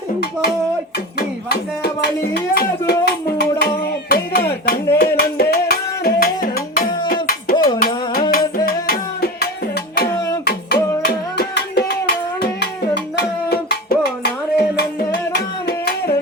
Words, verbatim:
போய் நீ வந்த வழியாகும் மூடா பெய்த தன்னே நன்னே நானே நன்னா போனா நன்னே நானே நன்னா போனா நன்னே நானே நன்னா போனாரே நன்னே